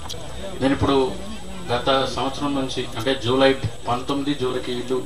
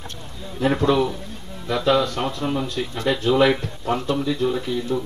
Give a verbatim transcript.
నేను ఇప్పుడు గత సంవత్సరం నుంచి అంటే జూలై పంతొమ్మిది జూలైకి ఇల్లు